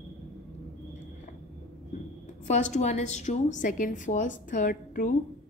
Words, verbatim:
First one is true, second false, third true,